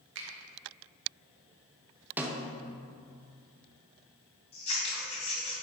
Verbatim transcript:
(no speech)